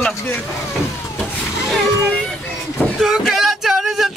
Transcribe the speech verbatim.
Duh, kailan siya?